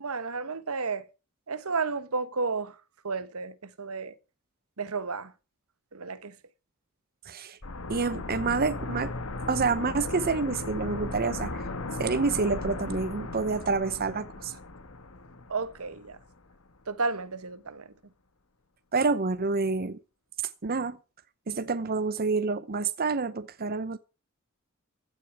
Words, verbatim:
Bueno, realmente eso es algo un poco fuerte, eso de, de robar, de verdad que sí. Y en, en más de, más- o sea, más que ser invisible, me gustaría, o sea, ser invisible, pero también poder atravesar la cosa. Ok, ya. Totalmente, sí, totalmente. Pero bueno, eh, nada, este tema podemos seguirlo más tarde porque ahora mismo